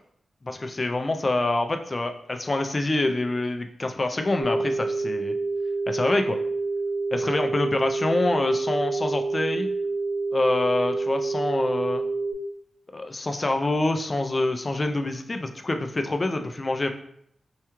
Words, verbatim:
Parce que c'est vraiment ça. En fait, euh, elles sont anesthésiées les, les quinze premières secondes, mais après, ça, c'est, elles se réveillent, quoi. Elles se réveillent en pleine opération, euh, sans, sans orteils, euh, tu vois, sans, euh, euh, sans cerveau, sans, euh, sans gêne d'obésité, parce que du coup, elles peuvent plus être obèses, elles peuvent plus manger